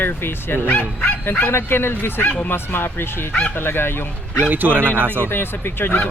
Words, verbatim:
face yan. Mm-hmm. And pag nag-kennel visit po, mas ma-appreciate nyo talaga yung yung itsura ng aso. Nakikita nyo sa picture dito.